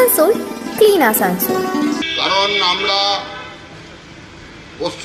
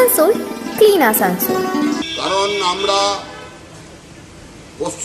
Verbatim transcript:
Asansol, clean Asansol. কারণ আমরা